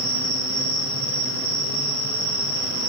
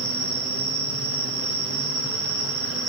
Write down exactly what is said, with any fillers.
(no speech)